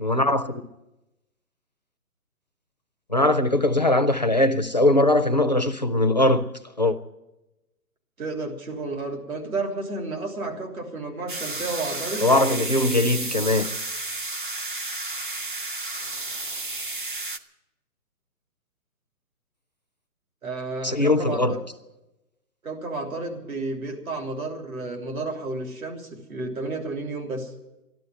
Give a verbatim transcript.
وانا اعرف وانا اعرف ان كوكب زحل عنده حلقات، بس اول مره اعرف ان انا اقدر اشوفهم من الارض. اه تقدر تشوفه من الارض. طب انت تعرف مثلا ان اسرع كوكب في المجموعه الشمسيه هو عطارد؟ واعرف ان فيهم جليد كمان. بس آه يوم في كوكب الارض. عطارد كوكب عطارد بي- بيقطع مدار مداره حول الشمس في ثمانية وثمانين يوم بس.